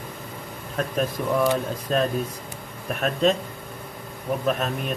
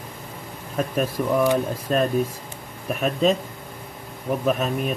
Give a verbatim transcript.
حتى السؤال السادس تحدث وضح أمير